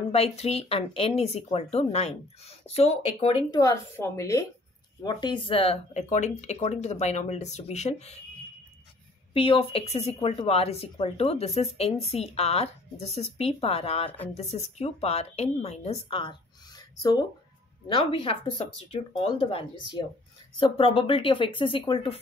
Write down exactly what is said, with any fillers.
one by three and n is equal to nine. So according to our formulae, what is uh, according according to the binomial distribution, P of x is equal to r is equal to, this is N C R, this is P power r, and this is Q power n minus r. So now we have to substitute all the values here. So probability of x is equal to